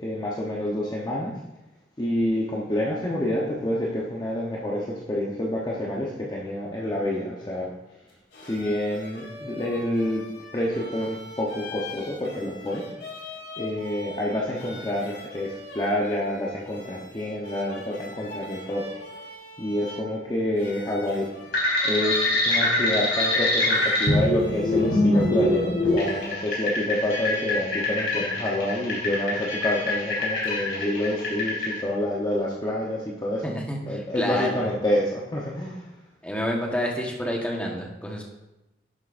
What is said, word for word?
eh, más o menos dos semanas y con plena seguridad te puedo decir que fue una de las mejores experiencias vacacionales que he tenido en la vida. O sea, si bien el precio fue un poco costoso, porque lo fue, eh, ahí vas a encontrar eh, playa, vas a encontrar tiendas, vas a encontrar de todo. Y es como que Hawái es una ciudad tan representativa de lo que es el estilo playero. O sea, no sé si a ti te pasa de que a ti te mencionan Hawái y yo una vez a tu cabeza dije como que Lilo y Stitch y todas las, las, las playas y todo eso. Es claro. Básicamente eso. Me voy a encontrar a Stitch por ahí caminando con sus